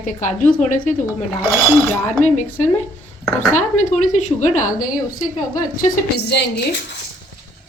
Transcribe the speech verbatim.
के काजू थोड़े से तो वो मैं डाल देती हूँ जार में मिक्सर में, और साथ में थोड़ी सी शुगर डाल देंगे, उससे क्या होगा अच्छे से पिस जाएंगे